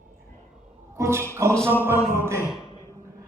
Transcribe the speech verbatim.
कुछ कम संपन्न होते हैं,